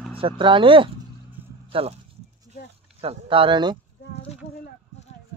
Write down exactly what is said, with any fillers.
सत्राणी चलो चल तारणी